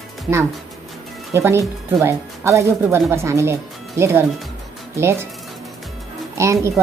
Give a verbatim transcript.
Now यो पनि true भयो। अब यो प्रुभ गर्नुपर्छ हामीले। लेट गरौँ। Late n equal